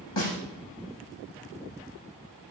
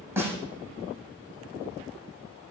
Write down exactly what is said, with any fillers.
(no speech)